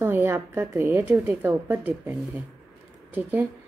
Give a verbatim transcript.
तो ये आपका क्रिएटिविटी के ऊपर डिपेंड है, ठीक है।